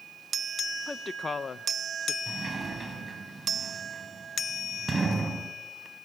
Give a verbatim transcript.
Hope to call a